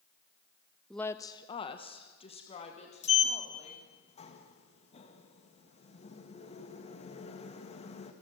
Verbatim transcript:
Let us describe it calmly.